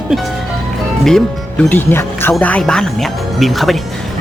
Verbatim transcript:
บีมดูดิเนี่ยเข้าได้บ้านหลังเนี้ยบีมเข้าไปดิ